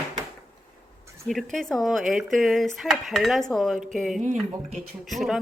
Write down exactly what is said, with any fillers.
이렇게 해서 애들 살 발라서 이렇게 음, 먹게 주고 주라